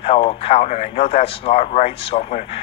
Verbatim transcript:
I'll count, and I know that's not right, so I'm going to